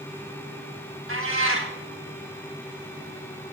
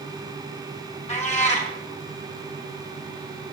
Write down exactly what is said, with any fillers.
(no speech)